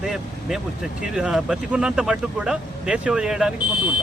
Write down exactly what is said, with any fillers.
మేము బతికున్నంత మట్టుకు కూడా దేశ సేవ చేయడానికి ముందు ఉంటాం.